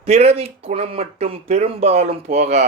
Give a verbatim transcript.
பிறவி குணம் மட்டும் பெரும்பாலும் போகாது.